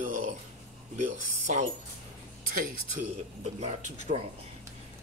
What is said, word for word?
little, little salt taste to it, but not too strong.